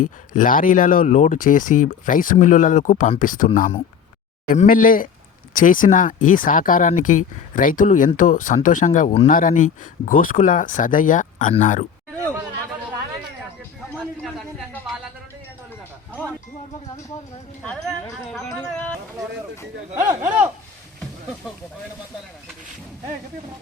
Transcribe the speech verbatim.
లారీలలో load చేసి rice మిల్లులకు పంపిస్తున్నాము. ఎమ్మెల్యే చేసిన ఈ సహకారానికి రైతులు ఎంతో సంతోషంగా ఉన్నారని గోస్కుల సదయ్య అన్నారు.